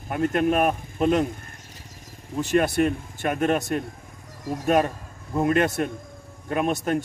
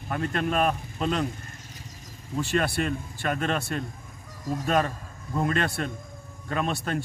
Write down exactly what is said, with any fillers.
आम्ही त्यांना पलंग, उशी असेल, चादर असेल, उबदार घोंगडे असेल, ग्रामस्थांची